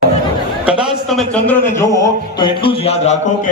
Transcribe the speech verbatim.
કદાચ તમે ચંદ્રને જોવો તો એટલું જ યાદ રાખો કે